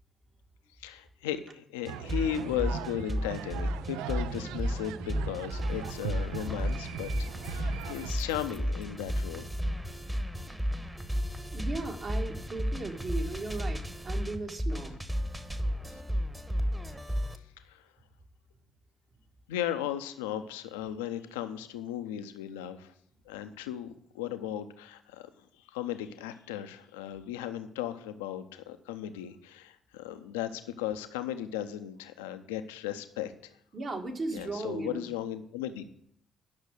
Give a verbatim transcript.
Hey, eh, he was good in Titanic. People dismiss it because it's a romance, but he's charming in that role. Yeah, I totally agree. You know, you're right. I'm being a snob. We are all snobs uh, when it comes to movies we love. And true, what about uh, comedic actor? Uh, we haven't talked about uh, comedy. Um, that's because comedy doesn't uh, get respect. Yeah, which is Yeah. So wrong, you what know. is wrong in comedy?